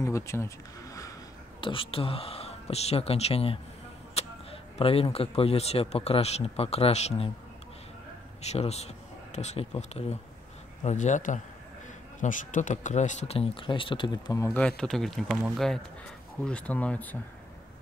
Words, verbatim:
буду тянуть. Так что почти окончание. Проверим, как поведет себя покрашенный, покрашенный. Еще раз, так сказать, повторю, радиатор. Потому что кто-то красит, кто-то не красит, кто-то говорит помогает, кто-то говорит не помогает, хуже становится.